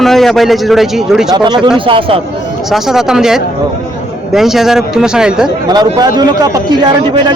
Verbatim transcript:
या बैलाची जोडायची जोडीची दोन्ही सहा सात सहा सात हातामध्ये आहेत. ब्याऐंशी हजार किंमत सांगायला तर मला रुपया देऊ नका, पक्की गॅरंटी बैला.